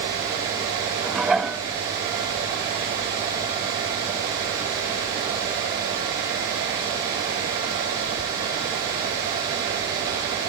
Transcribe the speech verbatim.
(no speech)